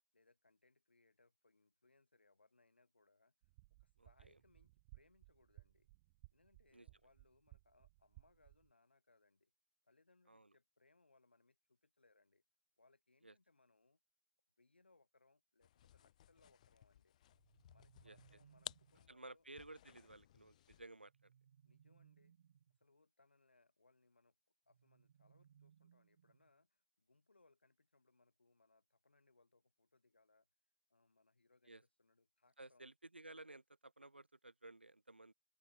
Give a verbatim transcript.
లేదా content creator, ఫ influencer ఎవరినైనా కూడా ఒక ఓకే. స్థాయికి మించి ప్రేమించకూడదండి. ఎందుకంటే నిజమే. వాళ్ళు మనకు అ అమ్మ కాదు, నాన్న కాదండి. తల్లిదండ్రులు అవును. ఇచ్చే ప్రేమ వాళ్ళు మన మీద చూపించలేరండి. యెస్. వాళ్ళకేంటంటే మనం వెయ్యిలో ఒకరం లేకపోతే లక్షల్లో ఒకరం అండి. మనకి యెస్. మాత్రం యెస్. మన అసలు మన కుటుంబంలో పేరు గూడా తెలీదు వాళ్ళకి నువ్వు నిజంగా మాట్లాడితే. నిజమండి. అసలు తనని వాళ్ళని మనం అసలు మనం చాలా వరకు చూస్తుంటామండి. ఎప్పుడన్నా గుంపులో వాళ్ళు కనిపించినప్పుడు మనకు మన తపనండి వాళ్ళతో ఒక ఫోటో దిగాల. ఆహ్, మన హీరో యెస్. కనిపిస్తున్నాడు. ఆ తాకటం సెల్ఫీ దిగాలని ఎంత తపన పడుతుంటారు చూడండి ఎంతమంది.